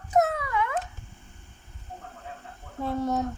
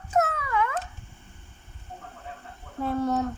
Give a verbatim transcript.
แมงมุม